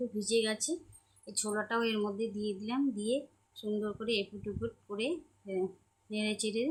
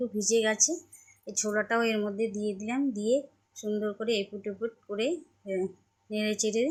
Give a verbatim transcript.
ভিজে গেছে। এই ছোলাটাও এর মধ্যে দিয়ে দিলাম, দিয়ে সুন্দর করে এপুট এপুট করে নেড়ে চেড়ে